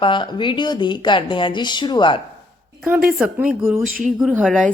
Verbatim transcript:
ਆਪਾਂ ਵੀਡੀਓ ਦੀ ਕਰਦੇ ਹਾਂ ਜੀ ਸ਼ੁਰੂਆਤ। ਸਿੱਖਾਂ ਦੇ ਸੱਤਵੇਂ ਗੁਰੂ ਸ਼੍ਰੀ ਗੁਰੂ ਹਰਿਰਾਏ